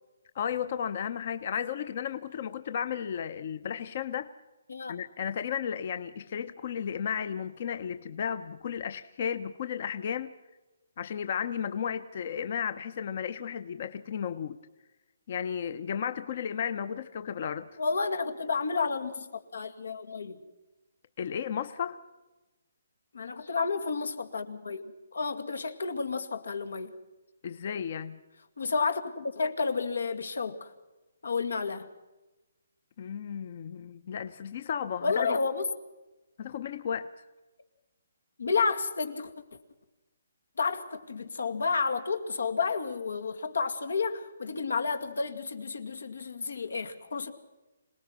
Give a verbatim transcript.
ايوه طبعا، ده اهم حاجه. انا عايزه اقول لك ان انا من كتر ما كنت بعمل البلح الشام ده، انا اه. انا تقريبا يعني اشتريت كل الاقماع الممكنه اللي بتتباع بكل الاشكال بكل الاحجام، عشان يبقى عندي مجموعه اقماع، بحيث لما ما الاقيش واحد يبقى في التاني موجود. يعني جمعت كل الاقماع الموجوده في كوكب الارض. والله ده انا كنت بعمله على المصفى بتاع الميه. الايه، مصفى؟ ما انا كنت بعمله في المصفى بتاع الميه. اه كنت بشكله بالمصفى بتاع الميه. ازاي يعني؟ وساعات كنت بشكله بال- بالشوكه او المعلقه. امم لا، دي بس دي صعبه، والله هتاخدي هو بص، هتاخد منك وقت. بالعكس ده انت كنت عارف كنت بتصوبعي على طول، تصوبعي و- و- وتحطي على الصينيه، وتيجي المعلقه تفضلي تدوسي تدوسي تدوسي تدوسي تدوسي للاخر خلص.